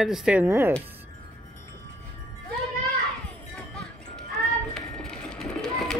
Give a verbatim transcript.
I understand this.